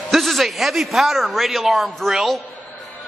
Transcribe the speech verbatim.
This is a heavy pattern radial arm drill.